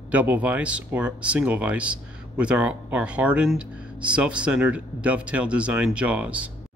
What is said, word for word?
double vise or single vise with our, our hardened, self-centered dovetail design jaws.